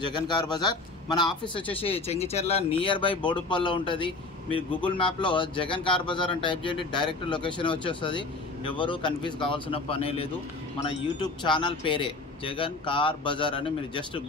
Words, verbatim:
Jagan car Bazar మన office వచ్చేసి Chengicherla near by బోడుపల్లో ఉంటుంది. మీరు గూగుల్ మ్యాప్లో జగన్ కార్ బజార్ అని టైప్ చేయండి, డైరెక్ట్ లొకేషన్ వచ్చేస్తుంది. ఎవరు కన్ఫ్యూజ్ కావాల్సిన పనే లేదు. మన యూట్యూబ్ ఛానల్ పేరే జగన్ కార్ బజార్ అని మీరు జస్ట్